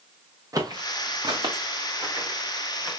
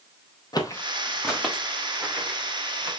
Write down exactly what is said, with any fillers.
(no speech)